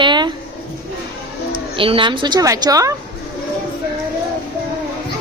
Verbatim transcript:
એનું નામ શું છે વાંચો?